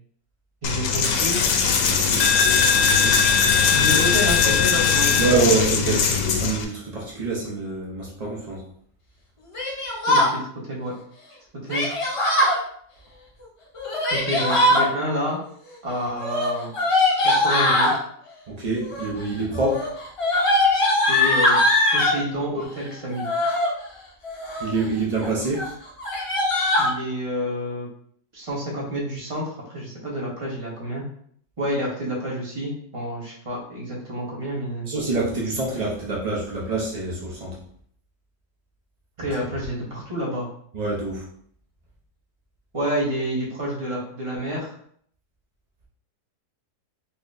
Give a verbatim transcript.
Ouais, ouais, ouais, ok. C'est un truc particulier, ça me m'inspire pas confiance. Ok, spotter, ouais. Spotter. Spotter, j'en ai trouvé un là, à quatre-vingts euros. Ok, il est, il est propre. C'est euh, Poseidon Hotel Sami. Il est, il est bien placé. Il est euh, cent cinquante mètres du centre. Après, je sais pas de la plage, il est à combien? Ouais, il est à côté de la plage aussi. Bon, je sais pas exactement combien, mais Sauf s'il est à côté du centre, il est à côté de la plage, parce que la plage c'est sur le centre. après, la plage, il y a de partout là-bas. Ouais, de ouf. Ouais, il est, il est proche de la, de la mer.